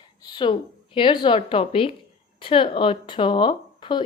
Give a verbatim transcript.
So here's our topic. T a t